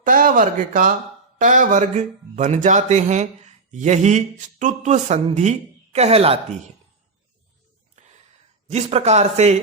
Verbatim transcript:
त वर्ग का ट वर्ग बन जाते हैं, यही ष्टुत्व संधि कहलाती है। जिस प्रकार से